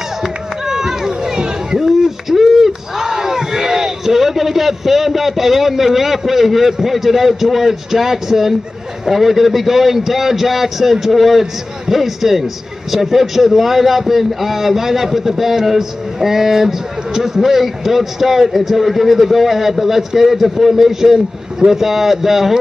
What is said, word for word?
Whose streets? Our streets! So we're going to get formed up along the walkway here, pointed out towards Jackson, and we're going to be going down Jackson towards Hastings. So folks should line up in uh, line up with the banners and just wait. Don't start until we give you the go-ahead. But let's get into formation with uh, the.